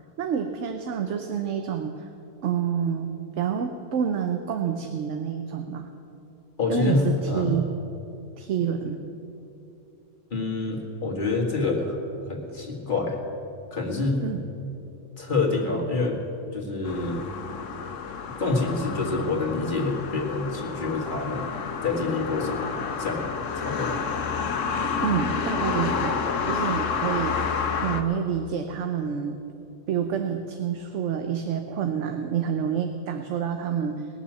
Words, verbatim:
那你偏向就是那种，嗯，比较不能共情的那一种吗？我觉得，就是你是 T 嗯 T 人，嗯，我觉得这个很奇怪，可能是嗯特定哦，因为就是共情是就是我能理解别人的情绪或者他们在经历过什么，这样才会。嗯，大概是就是你可以很容易理解他们，比如跟你倾诉了一些困难，你很容易感受到他们